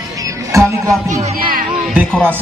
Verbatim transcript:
kaligrafi, dekorasi